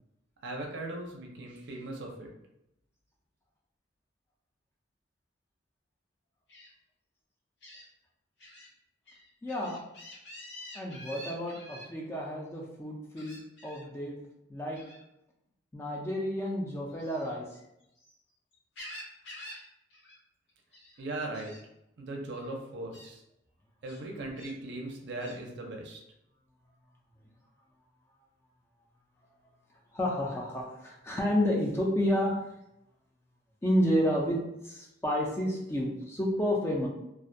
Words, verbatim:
Avocados became famous of it. Yeah, and what about Africa has the food full of depth like Nigerian jofela rice. Yeah, right. The Jollof Wars. Every country claims there is the best. Ha ha ha ha. And the Ethiopia injera with spicy stew, super famous.